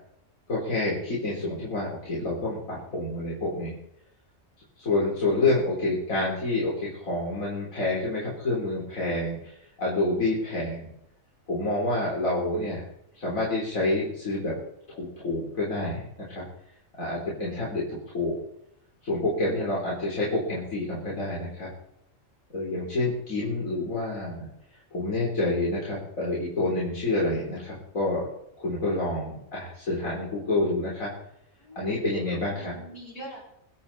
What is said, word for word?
ก็แค่คิดในส่วนที่ว่าโอเคเราต้องปรับปรุงอะไรพวกนี้ส่วนส่วนเรื่องโอเคการที่โอเคของมันแพงใช่ไหมครับเครื่องมือแพง Adobe แพงผมมองว่าเราเนี่ยสามารถที่ใช้ซื้อแบบถูกๆก็ได้นะครับอาจจะเป็นแท็บเล็ตถูกๆส่วนโปรแกรมที่เราอาจจะใช้โปรแกรมฟรีกันก็ได้นะครับเอออย่างเช่นกิมหรือว่าผมแน่ใจนะครับเอออีกตัวหนึ่งชื่ออะไรนะครับก็คุณก็ลองอ่ะเสิร์ชหาใน Google ดูนะครับอันนี้เป็นยังไงบ้างครับมีด้วย